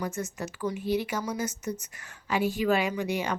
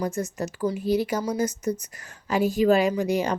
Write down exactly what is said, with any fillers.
कामच असतात, कोणीही रिकामं नसतंच. आणि हिवाळ्यामध्ये